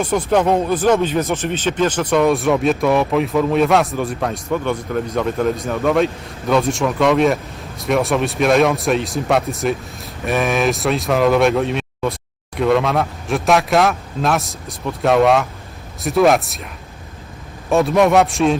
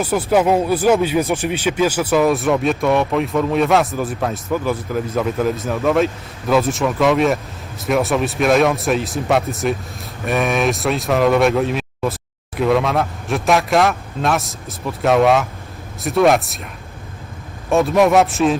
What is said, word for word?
z tą sprawą zrobić, więc oczywiście pierwsze co zrobię, to poinformuję Was, drodzy Państwo, drodzy telewidzowie Telewizji Narodowej, drodzy członkowie, osoby wspierające i sympatycy e, Stronnictwa Narodowego imienia Polskiego Romana, że taka nas spotkała sytuacja. Odmowa przyjęcia